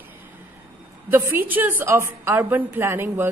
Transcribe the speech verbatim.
The features of urban planning were